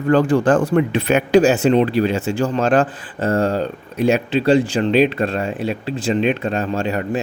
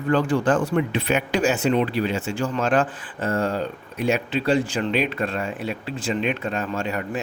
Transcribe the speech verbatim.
block जो होता है उसमें डिफेक्टिव ऐसे नोड की वजह से जो हमारा इलेक्ट्रिकल जनरेट कर रहा है इलेक्ट्रिक जनरेट कर रहा है हमारे हार्ट में